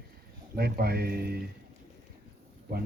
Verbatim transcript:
ได้ไปวัน